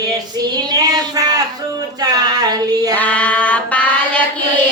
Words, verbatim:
બેસીને સાસુ ચાલ્યા પાલકી